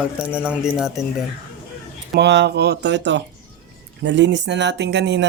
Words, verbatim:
Pagtan na lang din natin doon. Mga koto, ito. Nalinis na natin kanina.